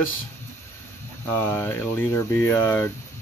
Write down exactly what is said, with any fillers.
this. Uh, it'll either be a